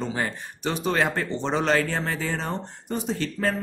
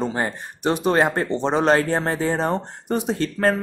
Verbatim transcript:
Room है। दोस्तों यहाँ पे ओवरऑल आइडिया मैं दे रहा हूँ। दोस्तों हिटमैन